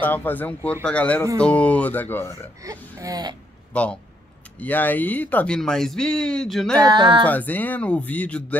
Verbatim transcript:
Gustavo fazer um coro com a galera hum. toda agora. É. Bom, e aí tá vindo mais vídeo, né? Estamos tá. fazendo o vídeo